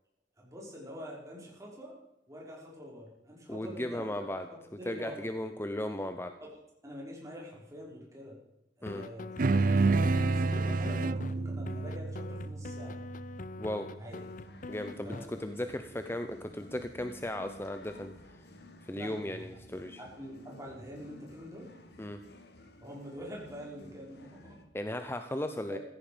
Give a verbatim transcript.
بص اللي هو بمشي خطوه وارجع خطوه لورا، امشي خطوه وتجيبها مع بعض وترجع تجيبهم كلهم مع بعض. انا ما جيش معايا حرفيا غير كده. امم ممكن اراجع الشابتر في نص ساعه. واو عادي جامد. طب انت كنت بتذاكر في كام كنت بتذاكر كام ساعه اصلا عاده في اليوم يعني هيستولوجي؟ الاربع الايام اللي انت فيهم دول امم هم دول بقى اللي كانوا يعني هلحق اخلص ولا ايه؟